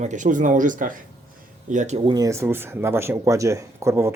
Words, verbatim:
Jakieś luzy na łożyskach i jaki ogólnie jest luz na właśnie układzie korpowo